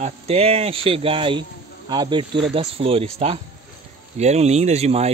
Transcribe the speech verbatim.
até chegar aí a abertura das flores, tá? Vieram lindas demais.